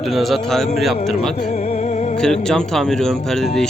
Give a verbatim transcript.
Dönaza tamir yaptırmak, kırık cam tamiri, ön perde değiştirmek,